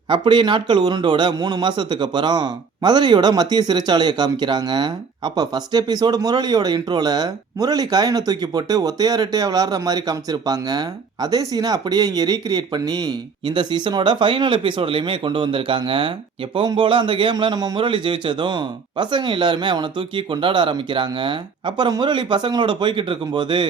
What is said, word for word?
அப்படியே நாட்கள் உருண்டோட மூணு மாசத்துக்கு அப்புறம் மதுரையோட மத்திய சிறைச்சாலையை காமிக்கிறாங்க. அப்ப ஃபர்ஸ்ட் எபிசோடு முரளியோட இன்ட்ரோல முரளி காயினை தூக்கி போட்டு ஒத்தையா ரெட்டையா விளையாடுற மாதிரி காமிச்சிருப்பாங்க. அதே சீனை அப்படியே இங்க ரீக்ரியேட் பண்ணி இந்த சீசனோட ஃபைனல் எபிசோட்லயுமே கொண்டு வந்திருக்காங்க. எப்பவும் போல அந்த கேம்ல நம்ம முரளி ஜெயிச்சதும் பசங்க எல்லாருமே அவனை தூக்கி கொண்டாட ஆரம்பிக்கிறாங்க. அப்புறம் முரளி பசங்களோட போய்கிட்டு இருக்கும்போது